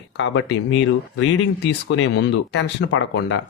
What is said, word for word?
కాబట్టి మీరు రీడింగ్ తీసుకునే ముందు టెన్షన్ పడకుండా